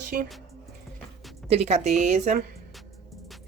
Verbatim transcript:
delicadeza.